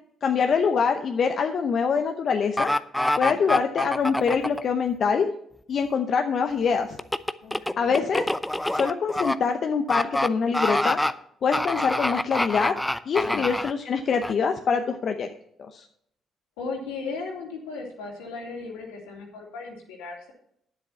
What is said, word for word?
Cambiar de lugar y ver algo nuevo de naturaleza puede ayudarte a romper el bloqueo mental y encontrar nuevas ideas. A veces, solo con sentarte en un parque con una libreta, puedes pensar con más claridad y escribir soluciones creativas para tus proyectos. Oye, ¿hay algún tipo de espacio al aire libre que sea mejor para inspirarse?